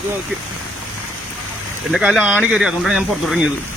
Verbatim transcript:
എൻ്റെ കാലം ആണി കയറി, അതുകൊണ്ടാണ് ഞാൻ പുറത്തിറങ്ങിയത്.